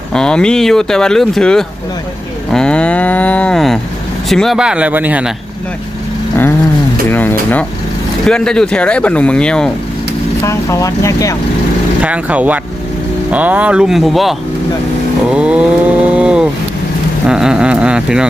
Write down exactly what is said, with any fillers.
อ๋อมีอยู่แต่ว่าลืมถืออ๋อสิเมื่อบ้านอะไรบ้านี่ฮะนะอ่าพี่น้องเลยเนาะเพื่อนจะอยู่แถวไรบ้านหนุ่มเมืองเงี้ยวทางเขาวัดเนี่ยแก้วทางเขาวัดอ๋อลุมผมบ่โอ้อ่าอ่าอ่าพี่น้อง